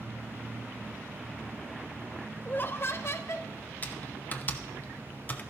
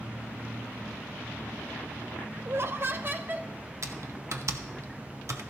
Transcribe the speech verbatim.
(no speech)